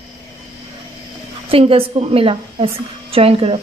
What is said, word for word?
Fingers को मिला, ऐसे ज्वाइन करो।